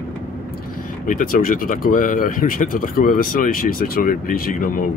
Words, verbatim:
Víte co, už je to takové, už je to takové veselější, se člověk blíží k domovu.